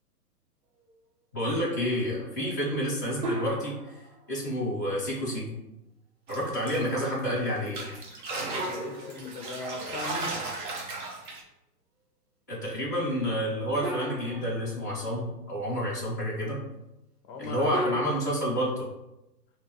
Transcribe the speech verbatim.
بقول لك ايه، في فيلم لسه نازل دلوقتي اسمه سيكو سيكو. اتفرجت عليه، انا كذا حد قال لي عليه. ايه الفيلم ده ده بتاع مين؟ تقريبا اللي هو الفنان الجديد ده اللي اسمه عصام او عمر عصام حاجه كده، اللي عمر هو كان عمل مسلسل بالطو.